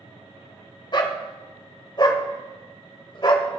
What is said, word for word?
(no speech)